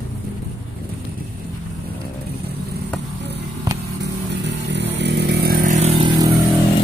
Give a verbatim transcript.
(no speech)